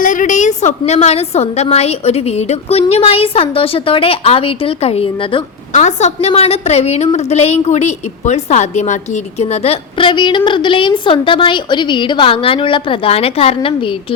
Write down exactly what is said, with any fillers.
പലരുടെയും സ്വപ്നമാണ് സ്വന്തമായി ഒരു വീടും കുഞ്ഞുമായി സന്തോഷത്തോടെ ആ വീട്ടിൽ കഴിയുന്നതും. ആ സ്വപ്നമാണ് പ്രവീണും മൃദുലയും കൂടി ഇപ്പോൾ സാധ്യമാക്കിയിരിക്കുന്നത്. പ്രവീണും മൃദുലയും സ്വന്തമായി ഒരു വീട് വാങ്ങാനുള്ള പ്രധാന കാരണം വീട്ടിൽ